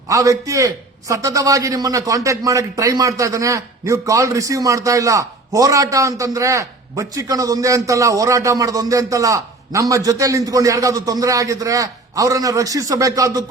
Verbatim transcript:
ಆ ವ್ಯಕ್ತಿ ಸತತವಾಗಿ ನಿಮ್ಮನ್ನ ಕಾಂಟ್ಯಾಕ್ಟ್ ಮಾಡಕ್ಕೆ ಟ್ರೈ ಮಾಡ್ತಾ ಇದ್ದಾನೆ, ನೀವು ಕಾಲ್ ರಿಸೀವ್ ಮಾಡ್ತಾ ಇಲ್ಲ. ಹೋರಾಟ ಅಂತಂದ್ರೆ ಬಚ್ಚಿಕೊಳ್ಳೋದು ಒಂದೇ ಅಂತಲ್ಲ, ಹೋರಾಟ ಮಾಡೋದು ಒಂದೇ ಅಂತಲ್ಲ. ನಮ್ಮ ಜೊತೆ ನಿಂತ್ಕೊಂಡು ಯಾರಿಗಾದ್ರೂ ತೊಂದರೆ ಆಗಿದ್ರೆ ಅವರನ್ನ ರಕ್ಷಿಸಬೇಕಾದ್ದು